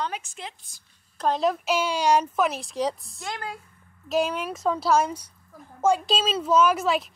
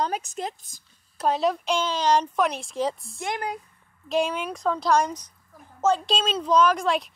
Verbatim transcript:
Comic skits, kind of, and funny skits. Gaming. Gaming sometimes. sometimes. Like gaming vlogs, like